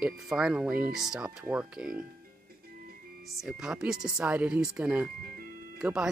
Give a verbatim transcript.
it finally stopped working. So Poppy's decided he's gonna go buy